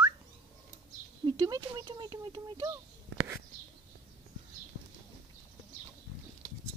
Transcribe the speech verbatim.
मिठू मिठू मिठू मिठू मिठू मिठू